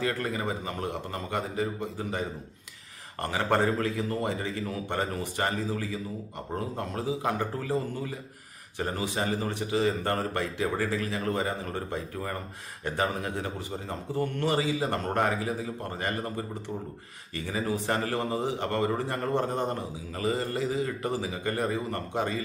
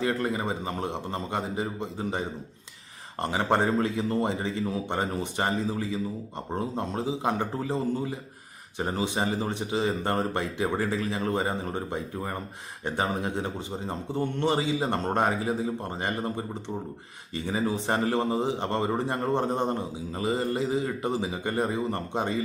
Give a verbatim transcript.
തിയേറ്ററിൽ ഇങ്ങനെ വരും നമ്മൾ. അപ്പം നമുക്ക് അതിൻ്റെ ഒരു ഇതുണ്ടായിരുന്നു. അങ്ങനെ പലരും വിളിക്കുന്നു, അതിൻ്റെ ഇടയ്ക്ക് ന്യൂ പല ന്യൂസ് ചാനലിൽ നിന്ന് വിളിക്കുന്നു. അപ്പോഴും നമ്മളിത് കണ്ടിട്ടുമില്ല, ഒന്നുമില്ല. ചില ന്യൂസ് ചാനലിൽ നിന്ന് വിളിച്ചിട്ട് എന്താണ് ഒരു ബൈറ്റ്, എവിടെ ഉണ്ടെങ്കിലും ഞങ്ങൾ വരാം, നിങ്ങളുടെ ഒരു ബൈറ്റ് വേണം, എന്താണ് നിങ്ങൾക്ക് ഇതിനെക്കുറിച്ച് പറയുന്നത്. നമുക്കിതൊന്നും അറിയില്ല. നമ്മളോട് ആരെങ്കിലും എന്തെങ്കിലും പറഞ്ഞാലേ നമുക്കൊരു പിടുത്തമുള്ളൂ. ഇങ്ങനെ ന്യൂസ് ചാനലിൽ വന്നത്, അപ്പോൾ അവരോട് ഞങ്ങൾ പറഞ്ഞത് അതാണ്, നിങ്ങൾ അല്ല ഇത് ഇട്ടത്, നിങ്ങൾക്കല്ലേ അറിയൂ, നമുക്കറിയില്ല.